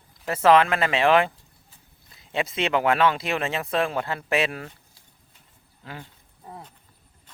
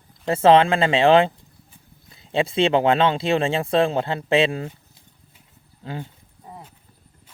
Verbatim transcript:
ไปสอนมันนะแม่เอ้ย เอฟ ซี บอกว่าน้องทิวเนี่ยยังเซิงบ่ทันเป็นอืม